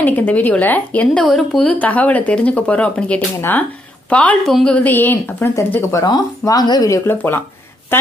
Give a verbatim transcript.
இன்னைக்கு இந்த வீடியோல எந்த ஒரு புது தகவலை தெரிஞ்சுக்க போறோம் அப்படின்னு கேட்டீங்கன்னா, பால் பொங்குவது ஏன் அப்படின்னு தெரிஞ்சுக்க போறோம். வாங்க வீடியோக்குள்ள போலாம்.